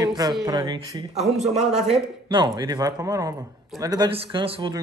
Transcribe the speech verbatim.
Pra, pra gente ir. Arruma sua mala, dá tempo? Não, ele vai pra Maromba. Na verdade, descansa, eu vou dormir.